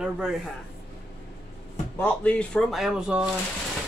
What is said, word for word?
They're very high. Bought these from Amazon.